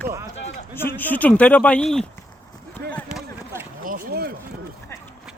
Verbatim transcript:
슛 좀 때려봐 이.